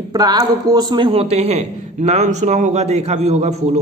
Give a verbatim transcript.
पराग कोश में होते हैं। नाम सुना होगा, देखा भी होगा फूलों